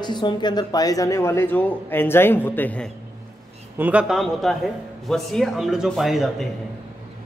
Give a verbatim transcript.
lysosome के अंदर पाए जाने वाले जो एंजाइम होते हैं उनका काम होता है वसीय अम्ल जो पाए जाते हैं